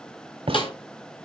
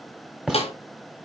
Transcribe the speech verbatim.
(no speech)